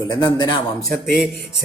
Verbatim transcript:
കുലനന്ദന വംശത്തെ